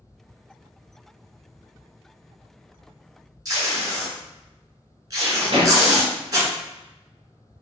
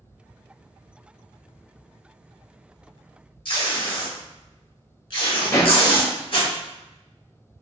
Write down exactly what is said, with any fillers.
(no speech)